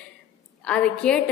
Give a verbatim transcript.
அதை கேட்ட